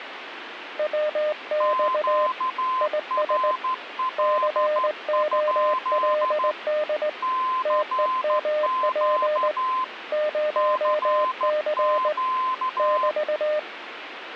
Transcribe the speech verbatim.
(no speech)